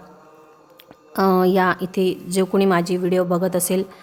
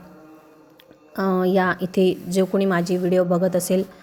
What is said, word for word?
या इथे जो कोणी माझी व्हिडिओ बघत असेल